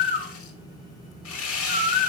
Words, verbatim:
(no speech)